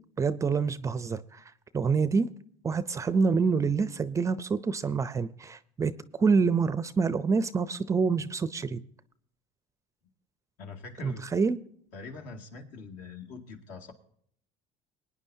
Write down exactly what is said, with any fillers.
بجد والله مش بهزر. الأغنية دي واحد صاحبنا منه لله سجلها بصوته وسمعهاني. بقيت كل مرة أسمع الأغنية أسمعها بصوته هو مش بصوت شيرين. انا أنت فاكر متخيل؟ تقريبا انا سمعت ال- الاوديو بتاع صح.